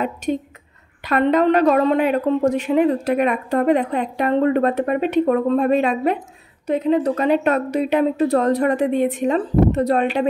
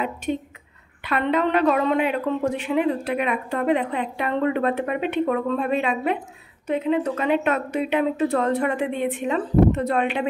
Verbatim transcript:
আর ঠিক ঠান্ডাও না গরমও না এরকম পজিশনে দুধটাকে রাখতে হবে। দেখো একটা আঙ্গুল ডুবাতে পারবে, ঠিক ওরকমভাবেই রাখবে। তো এখানে দোকানের টক দইটা আমি একটু জল ঝরাতে দিয়েছিলাম, তো জলটা